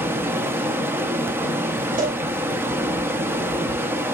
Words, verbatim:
(no speech)